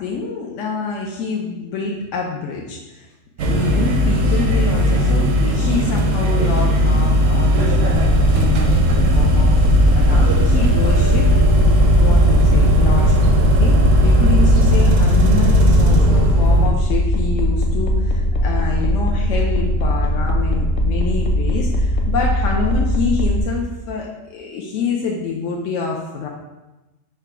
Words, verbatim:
thing, uh, he built a bridge. Even people will also, so he somehow not uh, uh, he worshipped what to say, Lord. Okay, people used to say Hanuman is also a form of Shiv. He used to uh, you know help uh, Ram in many ways, but Hanuman he himself uh, he is a devotee of Ram.